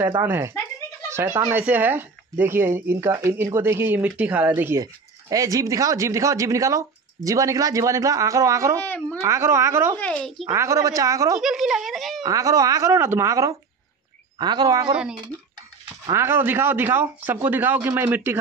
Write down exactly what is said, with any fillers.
शैतान है, शैतान ऐसे है। देखिए इनका इन, इनको देखिए ये मिट्टी खा रहा है। देखिए ए जीभ दिखाओ, जीभ दिखाओ, जीभ निकालो, जीवा निकला, जीवा निकला। आ करो, आ करो, आ करो, आ करो, आ करो बच्चा, आ करो, आ करो, आ करो ना तुम, आ करो, आ करो, आ करो, आ करो, दिखाओ, दिखाओ, सबको दिखाओ कि मैं मिट्टी